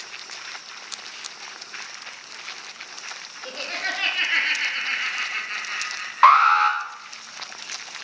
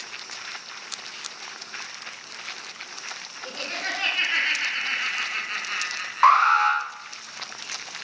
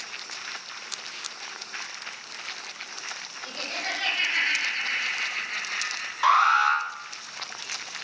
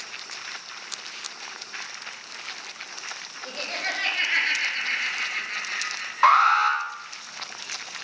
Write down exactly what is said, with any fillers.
(no speech)